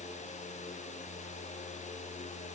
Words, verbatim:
(no speech)